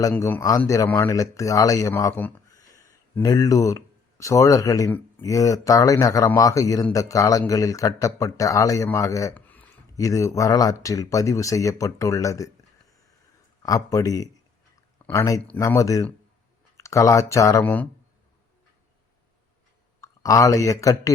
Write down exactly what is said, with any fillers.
விளங்கும் ஆந்திர மாநிலத்து ஆலயமாகும். நெல்லூர் சோழர்களின் தலைநகரமாக இருந்த காலங்களில் கட்டப்பட்ட ஆலயமாக இது வரலாற்றில் பதிவு செய்யப்பட்டுள்ளது. அப்படி அனை நமது கலாச்சாரமும் ஆலய கட்டி